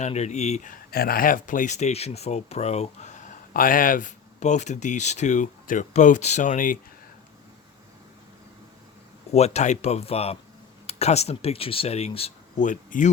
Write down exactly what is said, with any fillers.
hundred E, and I have PlayStation four Pro. I have both of these two. They're both Sony. What type of uh, custom picture settings would you